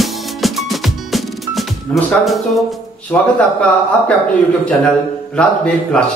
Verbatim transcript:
नमस्कार दोस्तों, स्वागत है आपका आपके अपने यूट्यूब चैनल राज बेग क्लास